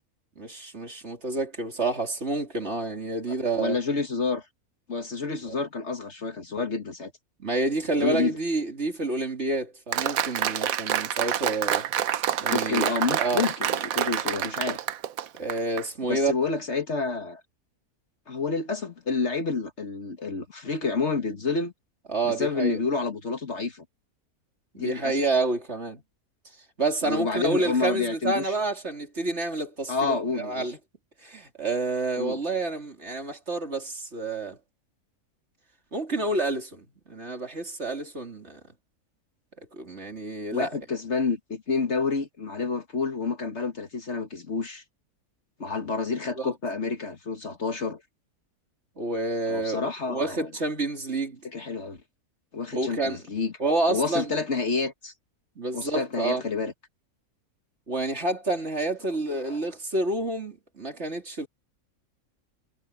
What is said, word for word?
مش مش متذكر بصراحة، بس ممكن اه يعني هي دي ولا ده. جوليو سيزار؟ بس جوليو سيزار كان اصغر شويه، كان صغير جدا ساعتها. ما هي دي خلي دي بالك، دي دي دي في الأولمبياد، فممكن عشان ساعتها ممكن، يعني اه ممكن اه. ممكن جوليو سيزار، مش عارف. آه، اسمه ايه بس ده؟ بقول لك ساعتها، هو للاسف اللعيب ال- ال- الافريقي عموما بيتظلم اه دي بسبب ان حقيقة. بيقولوا على بطولاته ضعيفه. دي دي حقيقة للاسف. أوي كمان. بس أنا ممكن وبعدين أقول هما ما الخامس بتاعنا بقى بيعتمدوش. عشان نبتدي نعمل اه التصفيات قول يا قول. معلم. أه قول. والله أنا يعني محتار، بس أه ممكن أقول أليسون. يعني أنا بحس أليسون آه، يعني لا. واحد كسبان اتنين دوري مع ليفربول وهما كان بقالهم ثلاثين سنه ما كسبوش. مع البرازيل خد بالظبط. كوبا امريكا ألفين وتسعتاشر. و... هو بصراحه واخد تشامبيونز ليج. فكره حلوه قوي. واخد وكان، تشامبيونز ليج. وهو وواصل أصلا ثلاث نهائيات. واصل ثلاث بالظبط نهائيات اه. خلي بالك. ويعني حتى النهايات اللي اللي خسروهم ما كانتش